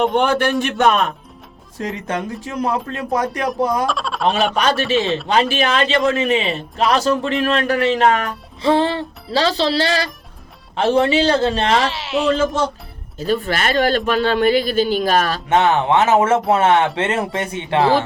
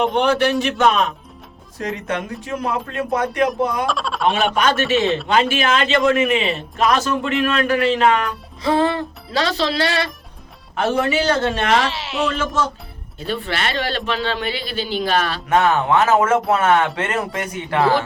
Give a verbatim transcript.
தெரிஞ்சுப்பா. சரி தங்கச்சியும் மாப்பிள்ளையும் பாத்தியாப்பா? அவங்கள பாத்துட்டு வண்டி ஆடிய பண்ணுன்னு காசும் பிடின்னு நான் சொன்னேன். அது ஒன்னும் இல்ல கண்ணா, உள்ள போ. ஏதோ ஃபிராட் வேலை பண்ற மாதிரி இருக்குது. நீங்க நான் வானா உள்ள போனா பெரியவங்க பேசிக்கிட்டா